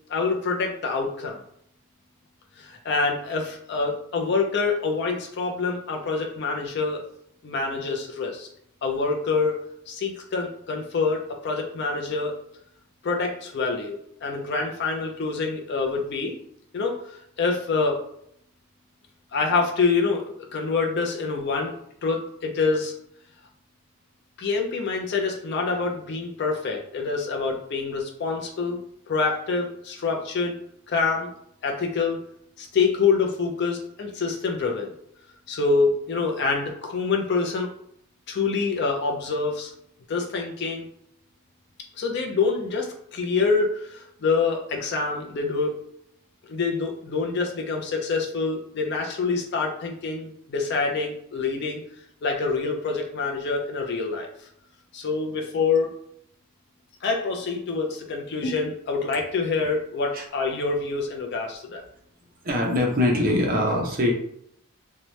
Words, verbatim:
I will protect the outcome. And if a, a worker avoids problem, a project manager manages risk. A worker seeks con- comfort, a project manager protects value. And grand final closing uh, would be, you know, if uh, I have to, you know, convert this in one truth, it is P M P mindset is not about being perfect. It is about being responsible, proactive, structured, calm, ethical, stakeholder focused, and system driven. So, you know, and the common person truly uh, observes this thinking. So they don't just clear the exam, they do they don't, don't just become successful, they naturally start thinking, deciding, leading like a real project manager in a real life. So before I proceed towards the conclusion, I would like to hear what are your views in regards to that. Yeah, definitely. Uh, see,